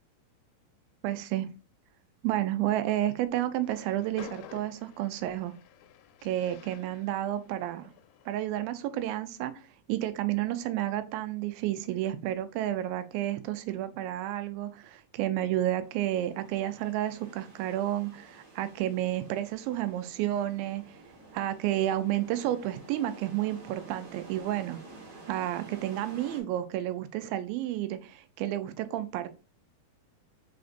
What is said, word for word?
Pues sí. Bueno, voy- eh, es que tengo que empezar a utilizar todos esos consejos que, que me han dado para, para ayudarme a su crianza y que el camino no se me haga tan difícil y espero que de verdad que esto sirva para algo, que me ayude a que, a que ella salga de su cascarón, a que me exprese sus emociones, a que aumente su autoestima, que es muy importante, y bueno, a que tenga amigos, que le guste salir, que le guste compartir.